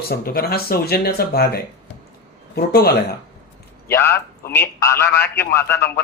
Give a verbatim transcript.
सांगतो, कारण हा सौजन्याचा भाग आहे, प्रोटोकॉल आहे हा. या तुम्ही आला ना की माझा नंबर